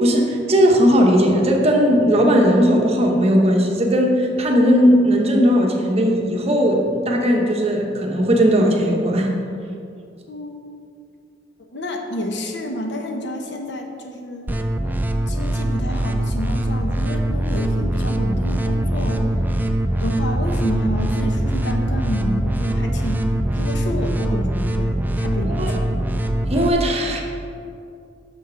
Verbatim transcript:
不是，这个很好理解的，这跟老板人好不好没有关系，这跟他能不能能挣多少钱，跟以后大概就是可能会挣多少钱有关。那也是嘛，但是你知道现在就是经济不太好的情况下，我觉得能有一个比较稳定的工作的话，为什么还要去试试看干呢？还挺，如果是我的话，我觉得还不错。因为他